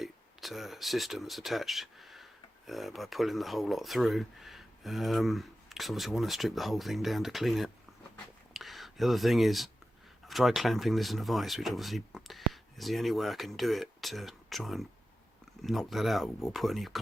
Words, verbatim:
uh, system that's attached uh, by pulling the whole lot through, because um, obviously I want to strip the whole thing down to clean it. The other thing is, I've tried clamping this in a vise, which obviously is the only way I can do it to try and knock that out or put any